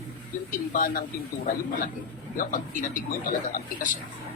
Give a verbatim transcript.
Yung timba ng pintura, yung malaki. Yung pag tinatik mo yun talaga, ang tikas siya.